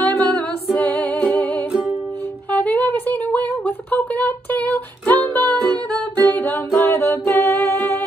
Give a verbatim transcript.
My mother will say, have you ever seen a whale with a polka dot tail? Down by the bay, down by the bay.